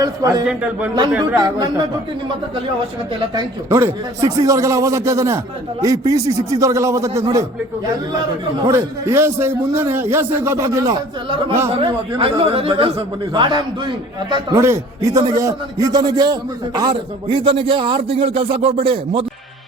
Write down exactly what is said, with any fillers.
ನನ್ನ ಡ್ಯೂಟಿ ನಿಮ್ಮ ಹತ್ರ ಕಲಿಯೋ ಅವಶ್ಯಕತೆ ಇಲ್ಲ. Thank you. ನೋಡಿ ಸಿಕ್ಸ್ ಇದ್ದವ್ರಿಗೆಲ್ಲ ಆವಾಜ್ ಆಗ್ತಾ ಇದ್ದಾನೆ. ಈ ಪಿ ಸಿ ಸಿಕ್ಸ್ ಇದ್ದವ್ರಿಗೆಲ್ಲ ಆವಾಜ್ ಆಗ್ತದೆ. ನೋಡಿ ನೋಡಿ ಎಸ್ ಐ ಮುಂದೆ ಎಸ್ ಐ ಗೊತ್ತಾಗಿಲ್ಲ ನೋಡಿ. ಈತನಿಗೆ ಈತನಿಗೆ ಆರ್ ಈತನಿಗೆ ಆರು ತಿಂಗಳು ಕೆಲಸ ಕೊಡ್ಬೇಡಿ. ಮೊದಲು